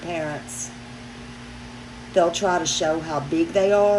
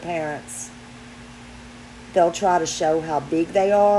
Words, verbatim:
parents. They'll try to show how big they are.